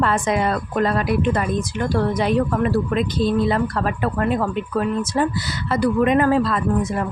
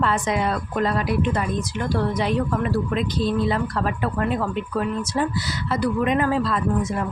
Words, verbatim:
বাস কোলাঘাটে একটু দাঁড়িয়েছিল। তো যাই হোক আমরা দুপুরে খেয়ে নিলাম, খাবারটা ওখানে কমপ্লিট করে নিয়েছিলাম। আর দুপুরে না আমি ভাত নিয়েছিলাম,